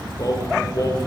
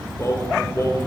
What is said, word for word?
Boom, boom.